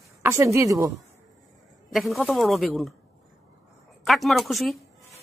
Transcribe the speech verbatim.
আসেন দিয়ে দিব। দেখেন কত বড় বেগুন, কাটমারো খুশি।